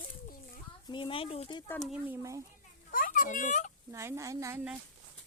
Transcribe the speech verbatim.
มีไหมดูที่ต้นนี้มีไหมลูกไหนไหนไหนไหน